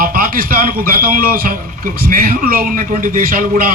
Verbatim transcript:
ఆ పాకిస్తాన్కు గతంలో స్నేహంలో ఉన్నటువంటి దేశాలు కూడా